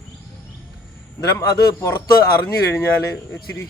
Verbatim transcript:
അന്നേരം അത് പുറത്ത് അറിഞ്ഞു കഴിഞ്ഞാൽ ഇച്ചിരി